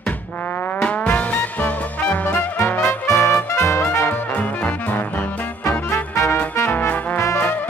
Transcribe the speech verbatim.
(no speech)